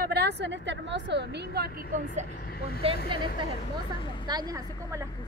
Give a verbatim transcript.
Un abrazo en este hermoso domingo. Aquí contemplen estas hermosas montañas, así como las que